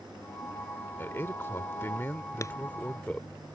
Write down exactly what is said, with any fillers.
At eight o'clock the man the torque or boat.